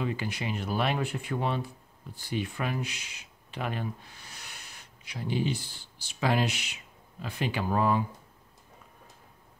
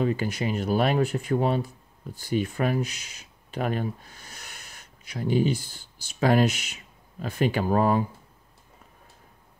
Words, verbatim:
You can change the language if you want. Let's see, French, Italian, Chinese, Spanish. I think I'm wrong.